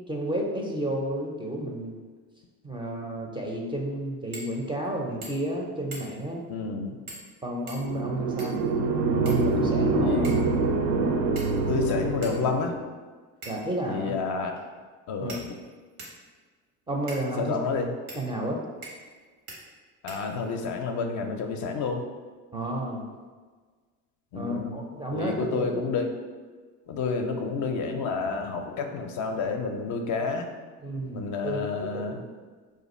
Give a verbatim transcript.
trang web ét e o kiểu mình uh, chạy trên chạy quảng cáo rồi này kia á, trên mạng á. Ừ. Còn ông ông làm sao? Ông bất động sản. Tôi sản hoạt động lắm á. Dạ thế là thì à, ừ. Ông là sản phẩm đó đi. Ngành nào á? À, thợ thủy sản là bên ngành bên trong thủy sản luôn. À. Ừ. À, Nghề của tôi cũng đơn của tôi nó cũng đơn giản là học cách làm sao để mình nuôi cá, ừ. mình uh,